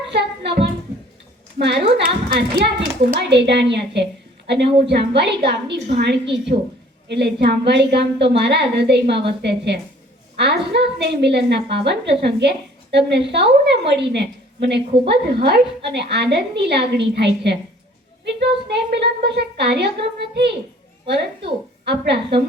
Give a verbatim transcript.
નમન. મારું નામ આધ્યા અજીતકુમાર ડેડાણિયા છે અને હું જામવાડી ગામની ભાણકી છું. એટલે જામવાડી ગામ તો મારા હૃદયમાં વસે છે. આજના સ્નેહ મિલનના પાવન પ્રસંગે તમને સૌને મળીને મને ખૂબ જ હર્ષ અને આનંદની લાગણી થાય છે. મિત્રો, સ્નેહ મિલન બસ એક કાર્યક્રમ નથી, પરંતુ આપણા